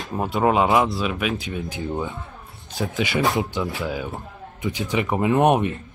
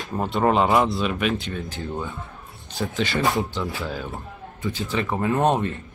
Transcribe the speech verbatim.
Motorola Razr venti ventidue, settecentottanta euro, tutti e tre come nuovi.